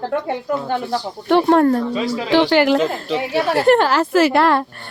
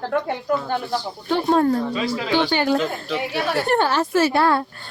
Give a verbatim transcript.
तूप म्हण तूप वेगळं असं का